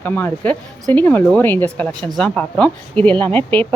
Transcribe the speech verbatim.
இருக்குது. ஸோ இன்றைக்கி நம்ம லோ ரேஞ்சஸ் கலெக்ஷன்ஸ் தான் பார்க்குறோம். இது எல்லாமே பேப்பர்